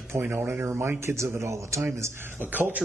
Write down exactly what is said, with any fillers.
point out, and I remind kids of it all the time, is a culture